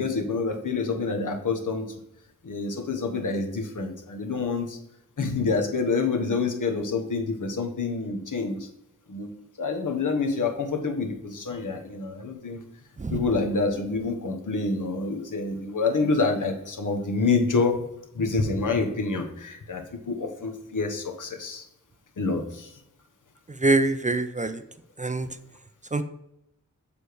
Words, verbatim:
a problem, failure is something that they're accustomed to. Yeah, something something that is different, and they don't want. They are scared. Of, everybody's always scared of something different, something new, change. You know. So I think of that means you are comfortable with the position you are in. And I don't think people like that should even complain or say anything. But I think those are like some of the major reasons, in my opinion, that people often fear success a lot. Very, very valid. And some